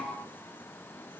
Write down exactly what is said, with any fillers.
(no speech)